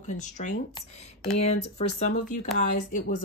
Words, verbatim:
constraints. And for some of you guys, it was